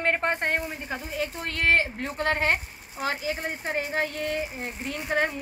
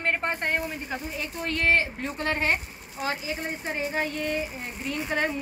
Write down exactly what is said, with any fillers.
मेरे पास आए वो मैं दिखा दूँ। एक तो ये ब्लू कलर है और एक कलर इसका रहेगा ये ग्रीन कलर।